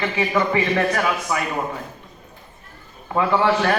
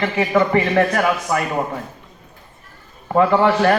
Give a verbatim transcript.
كيضرب به المثل على الصعيد الوطني. وهذا الراجل